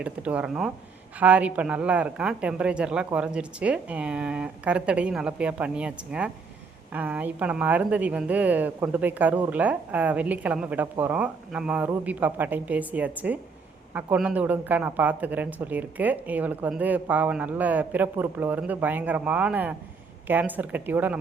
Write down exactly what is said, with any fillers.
எடுத்துகிட்டு வரணும். ஹாரி இப்போ நல்லா இருக்கான், டெம்பரேச்சர்லாம் குறைஞ்சிருச்சு, கருத்தடையும் நல்லபடியாக பண்ணியாச்சுங்க. இப்போ நம்ம அருந்ததி வந்து கொண்டு போய் கரூரில் வெள்ளிக்கிழமை விட போகிறோம். நம்ம ரூபி பாப்பாட்டையும் பேசியாச்சு, கொண்டு வந்து விடுங்கக்கா நான் பார்த்துக்கிறேன்னு சொல்லியிருக்கு. இவளுக்கு வந்து பாவம் நல்ல பிறப்புறுப்பில் வந்து பயங்கரமான கேன்சர் கட்டியோடு நம்ம